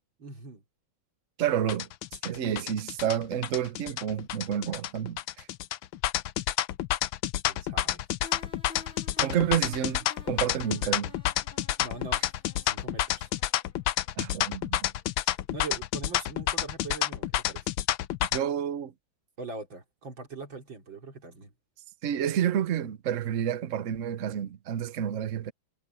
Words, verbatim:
Claro, lo, si, si está en todo el tiempo, me pueden robar también. ¿Quién sabe? ¿Con qué precisión comparten mi ubicación? No, no, cinco metros. Ah, bueno. No, yo, ponemos en un color G P S mismo, ¿qué te parece? Yo, O la otra, compartirla todo el tiempo, yo creo que también. sí, es que yo creo que preferiría compartir mi ubicación antes que no usar el G P S.